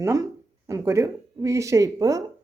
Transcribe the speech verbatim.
നമുക്കൊരു V shape